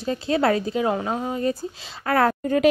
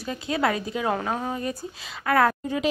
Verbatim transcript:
ফুচকা খেয়ে বাড়ির দিকে রওনা হয়ে গেছি। আর ভিডিওটা